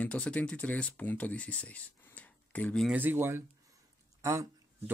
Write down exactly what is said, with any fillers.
ciento setenta y tres punto dieciséis. Kelvin es igual a